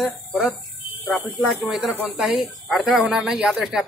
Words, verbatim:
परत ट्रॅफिकला किंवा इतर कोणताही अडथळा होणार नाही या दृष्टीने